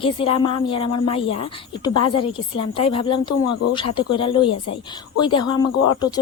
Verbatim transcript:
গেছিলাম আমি আর আমার মাইয়া একটু বাজারে গেছিলাম, তাই ভাবলাম তোমাকেও সাথে করে লইয়া যাই। ওই দেখো আমাকে অটো